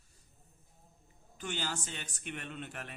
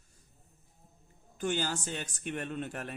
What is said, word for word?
तो यहाँ से x की वैल्यू निकालेंगे।